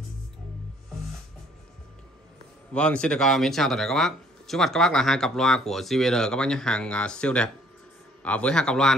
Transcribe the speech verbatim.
Vâng, xin được uh, mến chào tất cả các bác. Trước mặt các bác là hai cặp loa của giê bê rờ các bác nhé, hàng uh, siêu đẹp. Uh, với hai cặp loa